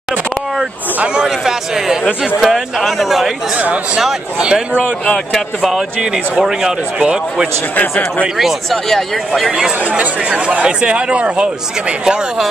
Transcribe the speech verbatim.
I'm already fascinated. This is Ben on the right. Now it, Ben wrote uh, Captivology, and he's pouring out his book, which is a great book. Yeah, you're, you're using the mystery term. Hey, say hi to our host. Bart.